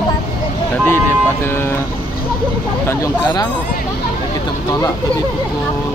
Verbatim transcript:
Tadi daripada Tanjung Karang kita bertolak tadi pukul